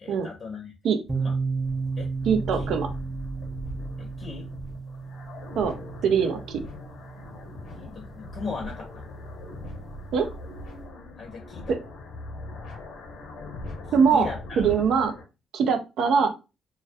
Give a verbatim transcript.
えー、あと何？木。熊。え？木と熊。え、木？そう、ツリーの木。雲はなかった。ん？あ、じゃあ木と。雲、昼間、木だったら、